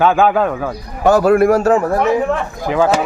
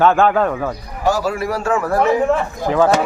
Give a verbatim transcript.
દા દા દા હવે ભલું નિમંત્રણ બધાને સેવા